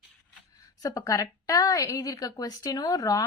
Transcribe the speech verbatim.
so இப்போ கரெக்டாக எழுதியிருக்க கொஸ்டினும் ராங்